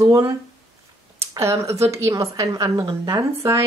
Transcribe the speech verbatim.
Sohn ähm, wird eben aus einem anderen Land sein.